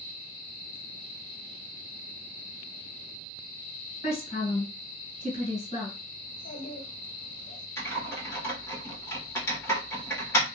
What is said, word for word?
First column, to produce wealth.